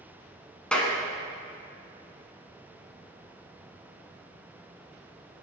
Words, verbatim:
(no speech)